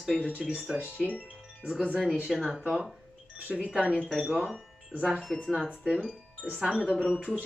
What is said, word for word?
swojej rzeczywistości, zgodzenie się na to, przywitanie tego, zachwyt nad tym, same dobre uczucia.